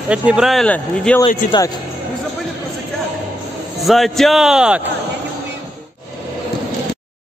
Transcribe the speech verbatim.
Это неправильно, не делайте так. Вы забыли про затяг. Затяг!